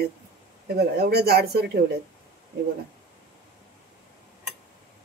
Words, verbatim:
हे बघा एवढ्या जाडसर ठेवल्यात हे बघा